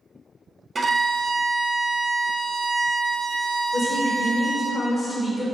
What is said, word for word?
Was he beginning to promise to be good?